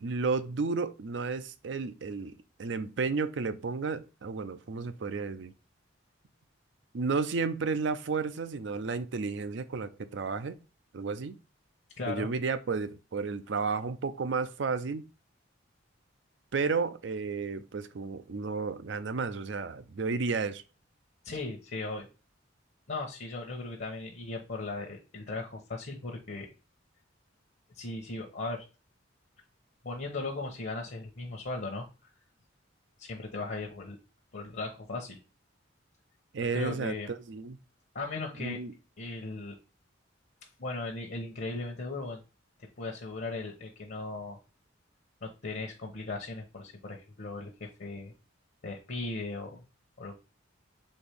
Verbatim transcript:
Lo duro no es el, el, el empeño que le ponga, ah, bueno, ¿cómo se podría decir? No siempre es la fuerza, sino la inteligencia con la que trabaje, algo así. Pues yo me Claro. iría pues, por el trabajo un poco más fácil, pero eh, pues como uno gana más, o sea, yo diría eso. Sí, sí, obvio. No, sí, yo, yo creo que también iría por la de el trabajo fácil porque, sí, sí, a ver, poniéndolo como si ganases el mismo sueldo, ¿no? Siempre te vas a ir por el, por el trabajo fácil. Yo creo Exacto, que, sí. a menos que Y el, bueno, el, el increíblemente duro bueno, te puede asegurar el, el que no, no tenés complicaciones por si, por ejemplo, el jefe te despide o, o lo-